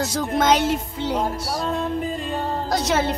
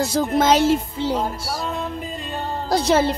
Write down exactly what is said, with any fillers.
zoek my liefling. Wat is jouw liefling?